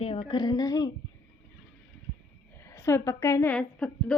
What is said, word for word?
देवा खरं नाही. स्वयंपाक काय नाही आज, फक्त